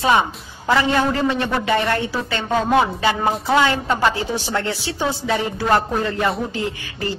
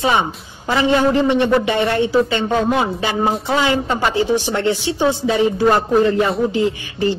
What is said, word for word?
Islam. Orang Yahudi menyebut daerah itu Temple Mount dan mengklaim tempat itu sebagai situs dari dua kuil Yahudi di